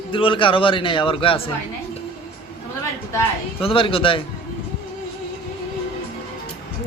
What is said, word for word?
দুর্বল কারো বাড়ি নাই, আবার কয় আছে। তোমাদের বাড়ি কোথায়?